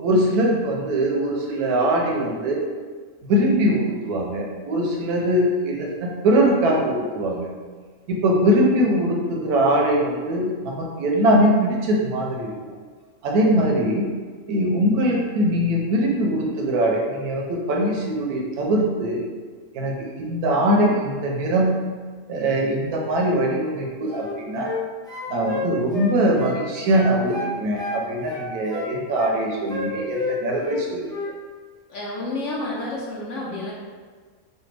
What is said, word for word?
ஒரு சிலருக்கு வந்து ஒரு சில ஆடை வந்து விரும்பி உடுத்துவாங்க. ஒரு சிலரு என்னதுன்னா பிறருக்காக உடுத்துவாங்க. இப்ப விரும்பி உடுத்துகிற ஆடை வந்து நமக்கு எல்லாமே பிடிச்சது மாதிரி இருக்கும். அதே மாதிரி இ உங்களுக்கு நீங்க விரும்பி உடுத்துகிற ஆடை, நீங்க வந்து பள்ளி சீருடைய தவிர்த்து எனக்கு இந்த ஆடை, இந்த நிறம், அ இந்த மாரி வடிவமைப்பு அப்டின்னா, நான் வந்து ரொம்ப மகிழ்ச்சியா நான் உடுத்திக்குவேன் அப்டின்னா, நீங்க எந்த ஆடைய சொல்லுவீங்க? எந்த நிறத்தை சொல்லுவீங்க? அ உண்மையா மனதார சொல்லணும்னா அப்படியெல்லாம்